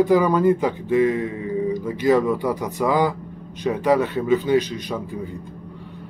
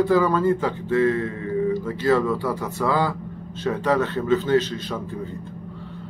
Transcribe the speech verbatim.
יותר המנית כדי להגיע לאותה תוצאה שהייתה לכם לפני שהשנתם וידאו.